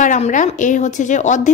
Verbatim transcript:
আর আমরা এর হচ্ছে যে অর্ধেক